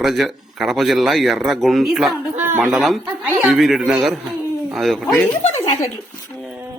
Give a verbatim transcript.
ప్రజ కడప జిల్లా ఎర్రగుంట్ల మండలం పివి రెడ్డి నగర్ అది ఒకటి.